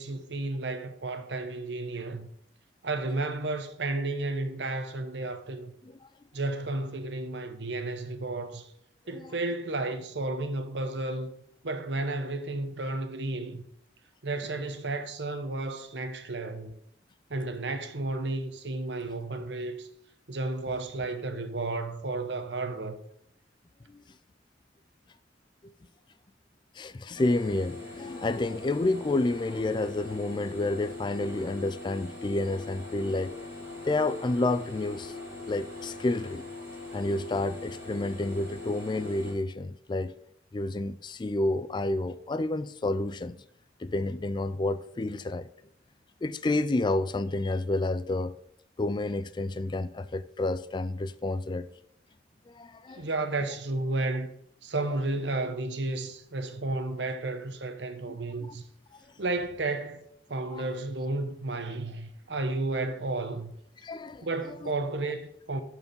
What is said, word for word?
you feel like a part-time engineer. I remember spending an entire Sunday afternoon just configuring my D N S records. It felt like solving a puzzle, but when everything turned green, that satisfaction was next level. And the next morning, seeing my open rates jump was like a reward for the hard work. Same here. I think every cold email here has that moment where they finally understand D N S and feel like they have unlocked a new s- like skill tree, and you start experimenting with the domain variations like using C O, I O, or even solutions depending on what feels right. It's crazy how something as well as the domain extension can affect trust and response rates. Yeah, that's true. And some re- uh, niches respond better to certain domains. Like tech founders don't mind I O at all, but corporate